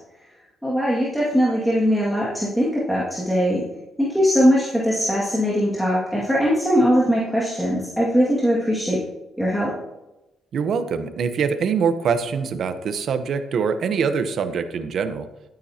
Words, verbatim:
Oh, wow, you've definitely given me a lot to think about today. Thank you so much for this fascinating talk and for answering all of my questions. I really do appreciate your help. You're welcome. And if you have any more questions about this subject or any other subject in general,